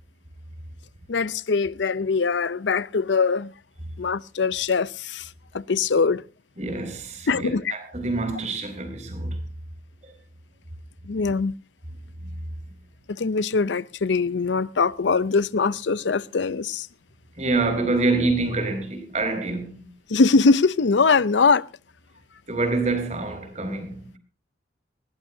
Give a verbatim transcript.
That's great. Then we are back to the Master Chef episode. Yes, we are back to the MasterChef episode. Yeah, I think we should actually not talk about this Master Chef things. Yeah, because you're eating currently, aren't you? No, I'm not. So what is that sound coming?